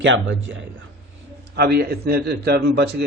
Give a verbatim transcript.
क्या बच जाएगा। अब ये इतने टर्म बच गए।